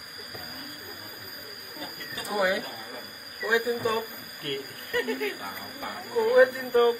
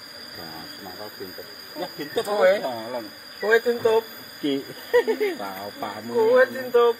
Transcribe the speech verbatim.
Kuwait. Kuwait untuk. Kuwait untuk.